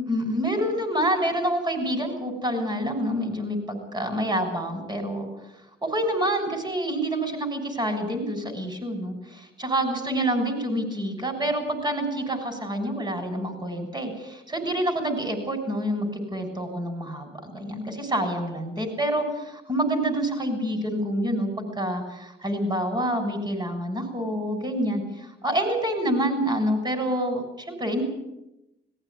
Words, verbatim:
Mm, meron naman, meron akong kaibigan kupal nga lang 'no, medyo may pagka-mayabang pero okey naman kasi hindi naman siya nakikisali din dun sa issue 'no. Tsaka gusto niya lang din chumichika pero pagka nagchika ka sa kanya wala rin namang kuwenta, eh. So hindi rin ako nag-e-effort 'no, yung magkukuwento ako ng mahaba ganyan, kasi sayang lang din. Pero ang maganda dun sa kaibigan kong yun 'no, pagka halimbawa may kailangan ako ganyan, ah, anytime naman ano pero siyempre